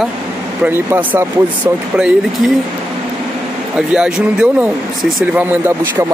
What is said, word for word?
Pra mim passar a posição aqui pra ele que a viagem não deu não. Não sei se ele vai mandar buscar mais.